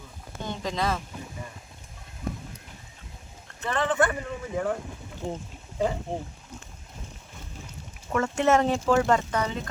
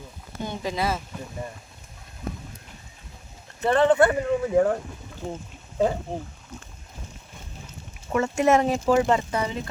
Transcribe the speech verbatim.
പിന്നെ കുളത്തിലിറങ്ങിയപ്പോൾ ഭർത്താവിന്